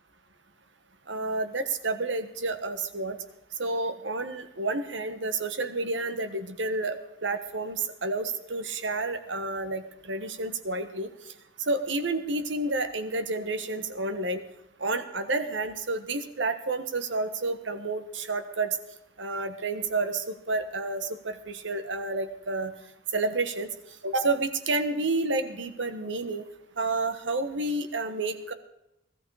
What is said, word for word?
Uh, that's double-edged uh, swords. So on one hand, the social media and the digital platforms allows to share uh, like traditions widely. So even teaching the younger generations online. On other hand, so these platforms is also promote shortcuts, uh, trends or super uh, superficial uh, like uh, celebrations. So which can be like deeper meaning. Uh, how we uh, make